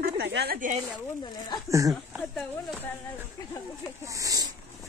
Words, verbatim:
Hasta ganas tiene uno, le da. Hasta uno para la